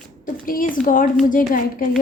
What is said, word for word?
तो please God मुझे guide करिए।